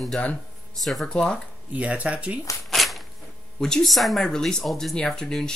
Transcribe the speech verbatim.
Done. Surfer Clock? Yeah, Tap G? Would you sign my release All Disney Afternoon